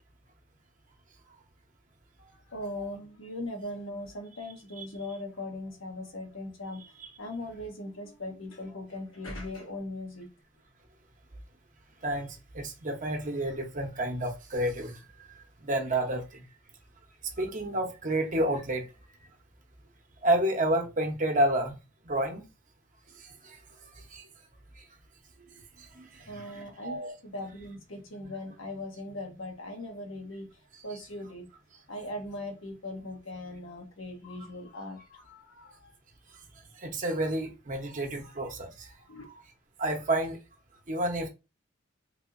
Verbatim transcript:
Oh, you never know. Sometimes those raw recordings have a certain charm. I'm always impressed by people who can create their own music. Thanks. It's definitely a different kind of creativity than the other thing. Speaking of creative outlet, have you ever painted or uh, drawing? Uh, I used to dabble in sketching when I was younger, but I never really pursued it. I admire people who can uh, create visual art. It's a very meditative process. I find even if